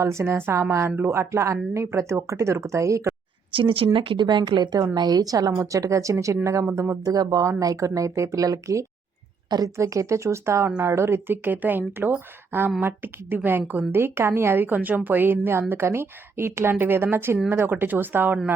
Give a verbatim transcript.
కావాల్సిన సామాన్లు అట్లా అన్ని ప్రతి ఒక్కటి దొరుకుతాయి. ఇక్కడ చిన్న చిన్న కిడ్డీ బ్యాంకులు అయితే ఉన్నాయి. చాలా ముచ్చటగా చిన్న చిన్నగా ముద్దు ముద్దుగా బాగున్నాయి. కొన్ని అయితే పిల్లలకి. రిత్విక్ అయితే చూస్తూ ఉన్నాడు. రిత్విక్ అయితే ఇంట్లో మట్టి కిడ్డీ బ్యాంక్ ఉంది, కానీ అది కొంచెం పోయింది. అందుకని ఇట్లాంటివి ఏదన్నా చిన్నది ఒకటి చూస్తూ ఉన్నాడు.